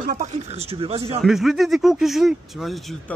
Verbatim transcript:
Tu m'as pas qu'une frère, si tu veux, vas-y, viens. Mais je lui dis, dis quoi que je dis. Tu vas tu